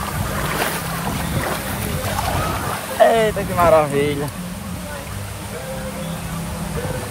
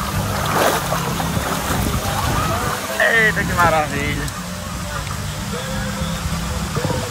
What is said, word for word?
Eita, que maravilha!